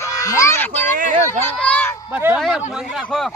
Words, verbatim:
મન રાખો એ બધાય મન રાખો